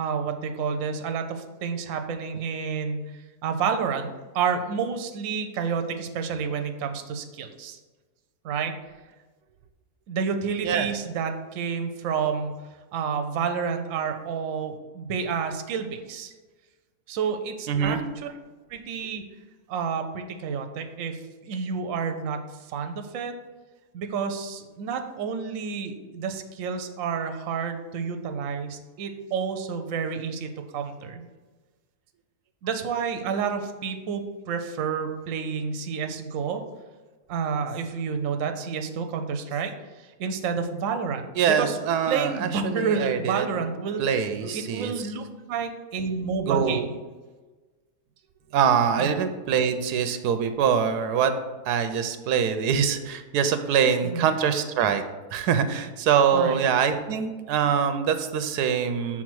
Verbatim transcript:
uh, what they call this, a lot of things happening in uh, Valorant are mostly chaotic, especially when it comes to skills, right? The Yeah. utilities that came from uh, Valorant are all ba- uh, skill based. So it's Mm-hmm. actually pretty uh pretty chaotic if you are not fond of it, because not only the skills are hard to utilize, it also very easy to counter. That's why a lot of people prefer playing C S G O, uh, if you know that, C S two, Counter Strike, instead of Valorant. Yes. Because Uh, playing actually, I Valor- didn't Valorant will play it will C S. look like a MOBA game. Go. Uh, I didn't play C S G O before. What I just played is just a plain Mhm. Counter Strike. So Right. yeah, I think um that's the same